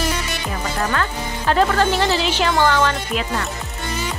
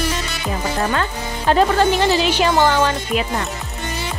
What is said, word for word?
Yang pertama, ada pertandingan Indonesia melawan Vietnam.